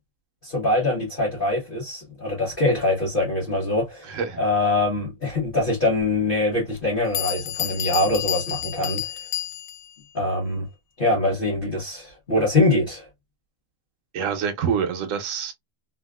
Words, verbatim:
sobald dann die Zeit reif ist, oder das Geld reif ist, sagen wir es mal so, ähm, dass ich dann eine wirklich längere Reise von einem Jahr oder sowas machen kann. Ähm, ja, mal sehen, wie das, wo das hingeht. Ja, sehr cool. Also das.